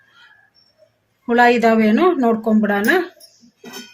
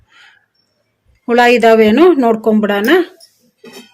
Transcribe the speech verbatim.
ಹುಳ ಇದಾವೇನೋ ನೋಡ್ಕೊಂಬಿಡೋಣ.